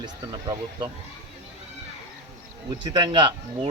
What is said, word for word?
ఇస్తున్న ప్రభుత్వం ఉచితంగా